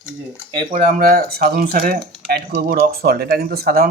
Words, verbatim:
এই যে এরপরে আমরা স্বাদ অনুসারে অ্যাড করব রক সল্ট। এটা কিন্তু সাধারণ